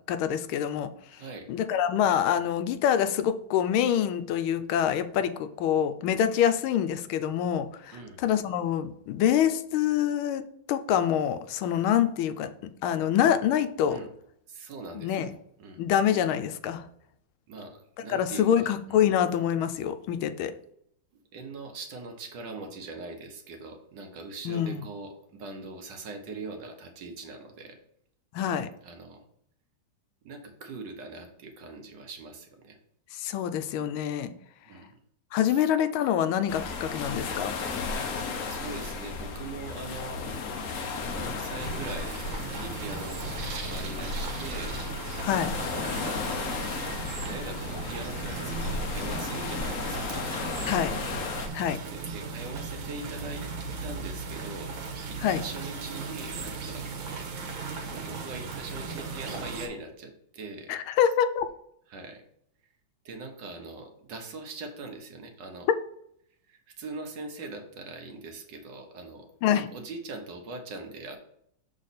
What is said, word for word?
方ですけども。はい。だからまあ、あの、ギターがすごくこうメインというか、やっぱりこう、こう目立ちやすいんですけども、うん。ただその、ベースとかも、その、なんていうか、あの、な、ないうん。とそうなんですよ。ね、うん。ダメじゃないですか。まあ、なんだからすていうか、ごいかっこいいなと思いますよ、見てて。縁の下の力持ちじゃないですけど、なんか後ろでうん。こう、バンドを支えてるような立ち位置なので、はい。あの、なんかクールだなっていう感じはしますよね。そうですよね。うん。始められたのは何がきっかけなんですか？そうですね。僕もあの、ななさいぐらいの時にピアノを触り出して、はい。で、大学のピアノ教室に通わせていたんですけど、はい。はい。で、で通わせていただいたんですけど、行っはい。た初日になんか、僕が行った初日にピアノが嫌になっちゃって、はい。で、なんかあの、脱走しちゃったんですよね。あの、普通の先生だったらいいんですけど、あの、はい。おじいちゃんとおばあちゃんでやっ